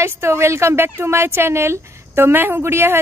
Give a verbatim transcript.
तो welcome back to my channel. तो मैं हूँ गुड़िया।